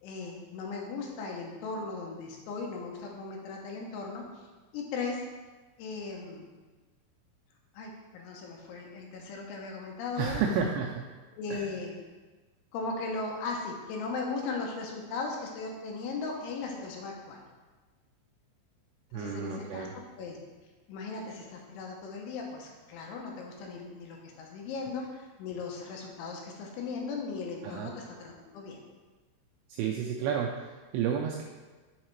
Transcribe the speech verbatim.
eh, no me gusta el entorno donde estoy, no me gusta cómo me trata el entorno. Y tres, eh, ay, perdón, se me fue el, el tercero que había comentado. eh, como que lo hace, ah, que no me gustan los resultados que estoy obteniendo en la situación actual. Entonces, mm, en ese okay. caso, pues, imagínate si estás tirado todo el día, pues claro, no te gusta ni, ni lo que estás viviendo, ni los resultados que estás teniendo, ni el entorno te está tratando bien. Sí, sí, sí, claro. Y luego más que